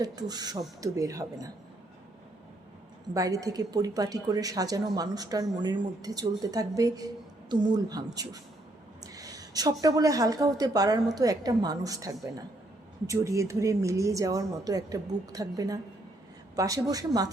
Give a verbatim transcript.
একটু শব্দ বের হবে না। বাইরে থেকে পরিপাটি করে সাজানো মানুষটার মনের মধ্যে চলতে থাকবে তুমুল ভাঙচুর। সবটা বলে হালকা হতে পারার মতো একটা মানুষ থাকবে না, জড়িয়ে ধরে মিলিয়ে যাওয়ার মতো একটা বুক থাকবে না, পাশে বসে মাথা